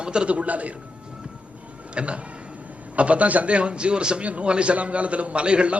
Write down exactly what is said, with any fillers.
சமுத்திரத்துக்குள்ளாலே இருக்கு. என்ன அப்பதான் சந்தேகம் வந்துச்சு. ஒரு சமயம் நூஹ் அலைஹிஸ்ஸலாம் காலத்துல மலைகள்லாம்